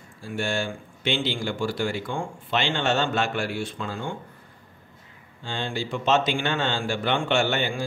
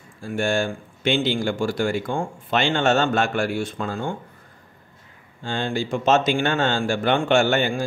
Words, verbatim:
இந்த பெயிண்டிங்கில் பொறுத்த வரைக்கும் ஃபைனலாக தான் பிளாக் கலர் யூஸ் பண்ணணும். அண்ட் இப்போ பார்த்தீங்கன்னா நான் அந்த ப்ரௌன் கலர்லாம் எங்கே